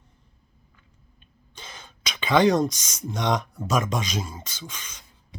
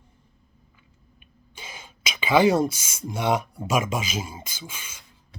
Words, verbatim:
Czekając na barbarzyńców.